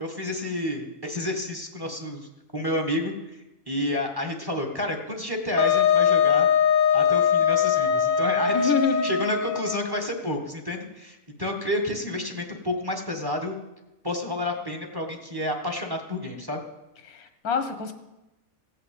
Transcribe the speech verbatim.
eu fiz esse, esse exercício com o nosso, com o meu amigo e a, a gente falou, cara, quantos G T As a gente vai jogar até o fim de nossas vidas? Então a gente chegou na conclusão que vai ser poucos, entende? Então eu creio que esse investimento um pouco mais pesado possa valer a pena para alguém que é apaixonado por games, sabe? Nossa, com